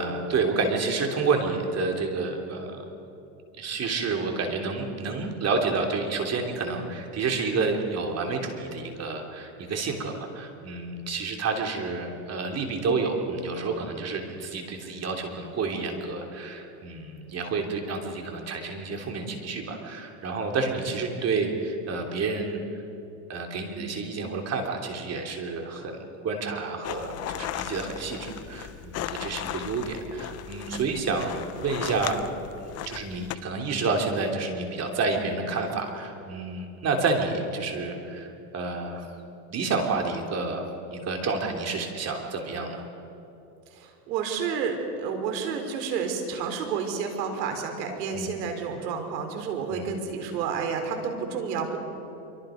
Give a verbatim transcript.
呃，对，我感觉其实通过你的这个呃叙事，我感觉能能了解到，对，首先你可能的确是一个有完美主义的一个一个性格嘛，嗯，其实他就是呃利弊都有，有时候可能就是自己对自己要求可能过于严格，嗯，也会对让自己可能产生一些负面情绪吧。然后，但是你其实你对呃别人呃给你的一些意见或者看法，其实也是很观察和就是理解的很细致。我觉得这是一个优点，嗯，所以想问一下，就是你你可能意识到现在就是你比较在意别人的看法，嗯，那在你就是呃理想化的一个一个状态，你是想怎么样呢？我是呃我是就是尝试过一些方法，想改变现在这种状况，就是我会跟自己说，哎呀，他们都不重要，不